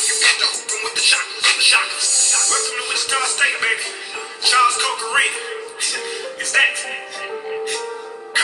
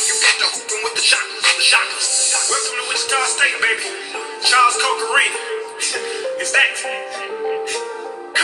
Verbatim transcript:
You got the hooping with the shockers, the shockers. Welcome to Wichita State, baby. Charles Coke Arena. It's that.